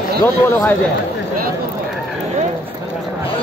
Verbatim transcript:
多多刘孩子。